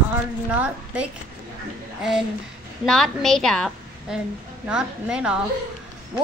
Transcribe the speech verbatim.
are not fake and not made up and not made of